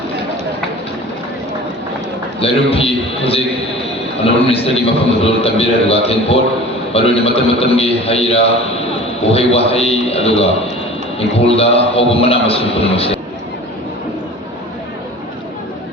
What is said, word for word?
Lairupi Hujik Honorable Minister di Mafam Dulur Tambira Aduga Tenpot baru ni matam-matam gi haira uhai wahai aduga ingkulda o bamana masuk penuh.